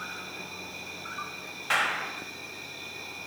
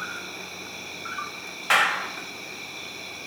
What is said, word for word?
(no speech)